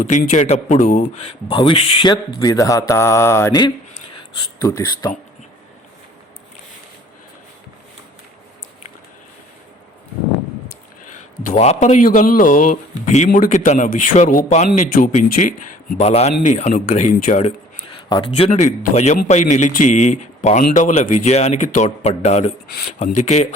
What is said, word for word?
స్తుతించేటప్పుడు భవిష్యత్ విధాత అని స్తుతిస్తాం. ద్వాపర యుగంలో భీముడికి తన విశ్వరూపాన్ని చూపించి బలాన్ని అనుగ్రహించాడు. అర్జునుడి ధ్వజంపై నిలిచి పాండవుల విజయానికి తోడ్పడ్డాడు. అందుకే